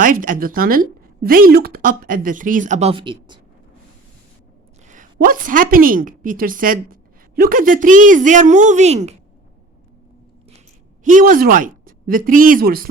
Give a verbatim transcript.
arrived at the tunnel, they looked up at the trees above it. "What's happening?" Peter said. "Look at the trees, they are moving." He was right. The trees were